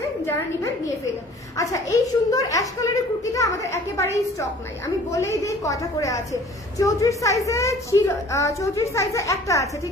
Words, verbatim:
যারা নেবেন নিয়ে ফেলেন। আচ্ছা, এই সুন্দর অ্যাশ কালারের কুর্তিটা আমাদের একেবারেই স্টক নাই, আমি বলেই দিই কয়টা করে আছে। চৌত্রিশ সাইজে ছিল, চৌত্রিশ সাইজে একটা আছে, ঠিক